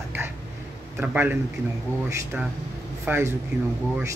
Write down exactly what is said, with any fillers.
Trabalha no que não gosta, faz o que não gosta.